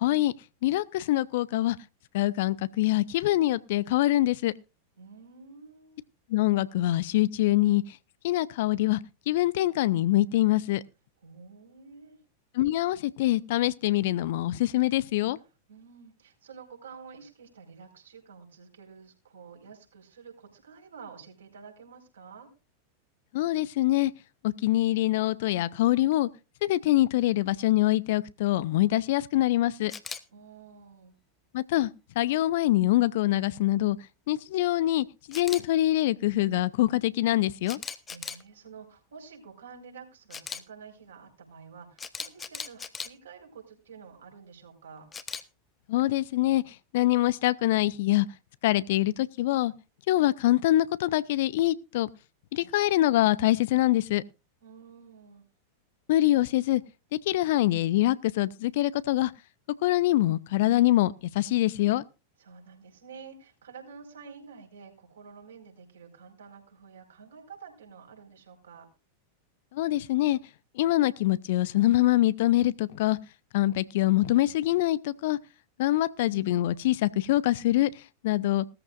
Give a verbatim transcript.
はい、リラックスの効果は使う感覚や気分によって変わるんです。うーん。音楽は集中に、好きな香りは気分転換に向いています。ほえ。組み合わせて試してみるのもおすすめですよ。うん、その五感を意識したリラックス習慣を続ける、こう、安くするコツがあれば教えていただけますか？そうですね。お気に入りの音や香りをすぐ手に取れる場所に置いておくと思い出しやすくなります。ああ。また、作業前に音楽を流すなど、日常に自然に取り入れる工夫が効果的なんですよ。えー、その、もし五感リラックスが続かない日があった場合は、ポジティブに切り替えるコツっていうのはあるんでしょうか？そうですね。何もしたくない日や疲れている時は、今日は簡単なことだけでいいと切り替えるのが大切なんです。うーん。無理をせず、できる範囲でリラックスを続けることが心にも体にも優しいですよ。そうなんですね。体のサイン以外で心の面でできる簡単な工夫や考え方っていうのはあるんでしょうか？そうですね。今の気持ちをそのまま認めるとか、完璧を求めすぎないとか、頑張った自分を小さく評価するなど、